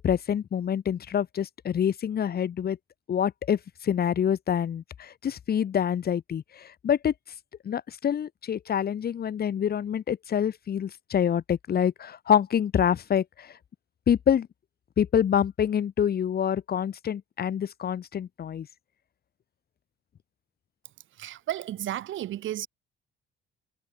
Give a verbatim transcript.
present moment instead of just racing ahead with what if scenarios that just feed the anxiety. But it's not, still ch- challenging when the environment itself feels chaotic, like honking traffic, people people bumping into you, or constant and this constant noise. Well, exactly, because